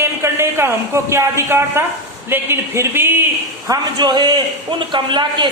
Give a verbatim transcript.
करने का हमको क्या अधिकार था, लेकिन फिर भी हम जो है उन कमला के